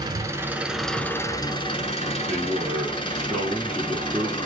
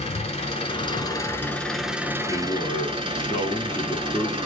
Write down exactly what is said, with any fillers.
They were known to the first